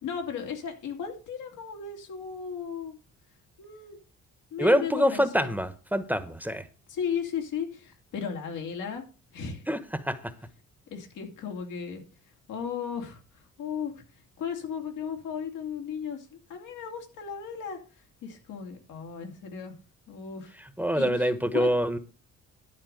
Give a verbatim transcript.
No, pero ella igual tira como que su... Mm, igual un poco un fantasma, fantasma, sí. Sí, sí, sí. Pero la vela... es que es como que... Oh, oh, ¿cuál es su Pokémon favorito de los niños? A mí me gusta la vela. Y es como que... Oh, en serio... Uf. Oh, también hay un Pokémon...